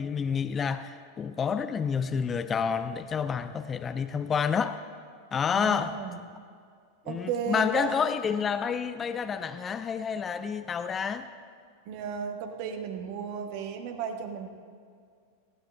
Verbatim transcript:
mình nghĩ là cũng có rất là nhiều sự lựa chọn để cho bạn có thể là đi tham quan đó. Đó. Ừ. Ok. Bạn đang có ý định là bay bay ra Đà Nẵng hả? Hay hay là đi tàu ra? Ờ, công ty mình mua vé máy bay cho mình.